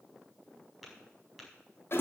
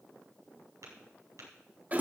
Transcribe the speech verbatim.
(no speech)